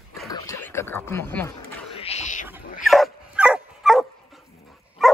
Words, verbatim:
Go, Tilly, good girl. Come on, come on.